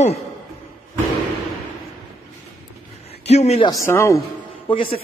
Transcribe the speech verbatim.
Que humilhação, porque você